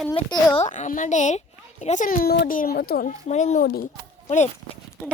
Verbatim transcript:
এমনিতেও আমাদের এটা হচ্ছে নদীর মতন, মানে নদী মানে